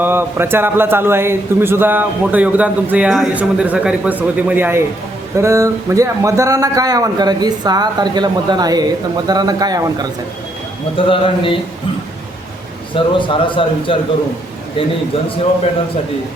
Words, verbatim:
प्रचार आपला चालू आहे. तुम्ही सुद्धा मोठं योगदान तुमचं या यशो मंदिर सहकारी पतसंस्थेमध्ये आहे. तर म्हणजे मतदारांना काय आवाहन करा की सहा तारखेला मतदान आहे, तर मतदारांना काय आवाहन कराल साहेब? मतदारांनी सर्व सारासार विचार करून त्यांनी जनसेवा पॅनलसाठी